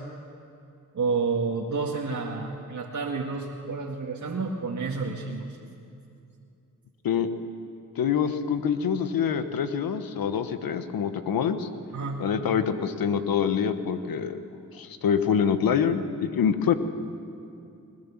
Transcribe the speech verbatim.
o dos en la, en la tarde y dos horas regresando, con eso lo hicimos. Sí, te digo, con que le echemos así de tres y dos o dos y tres, como te acomodes. La Ajá. neta, ahorita pues tengo todo el día porque pues, estoy full en Outlier y bueno,